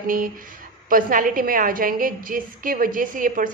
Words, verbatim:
अपनी पर्सनालिटी में आ जाएंगे, जिसकी वजह से ये पर्सन